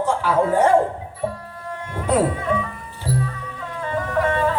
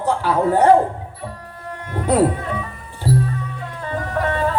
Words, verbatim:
ก็เอาแล้ว